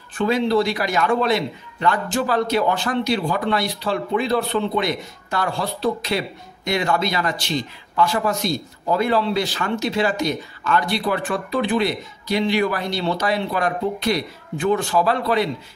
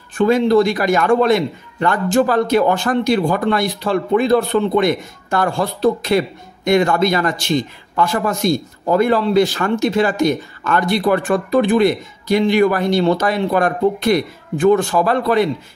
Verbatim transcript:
শুভেন্দু অধিকারী আরও বলেন, রাজ্যপালকে অশান্তির ঘটনাস্থল পরিদর্শন করে তার হস্তক্ষেপ এর দাবি জানাচ্ছি। পাশাপাশি অবিলম্বে শান্তি ফেরাতে আর জি কর চত্বর জুড়ে কেন্দ্রীয় বাহিনী মোতায়েন করার পক্ষে জোর সওয়াল করেন